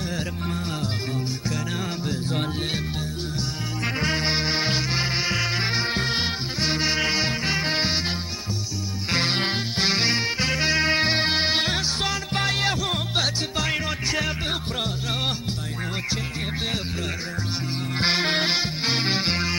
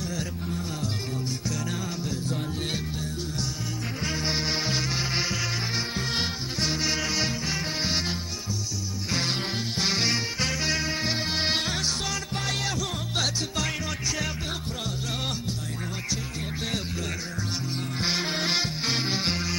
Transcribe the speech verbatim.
ቀርማ ገና ብዙ አለበት እሷን ባየሁበት ባይኖቼ ብኩራራ ባይኖቼ ብኩራራ